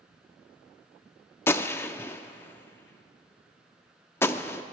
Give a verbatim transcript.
(no speech)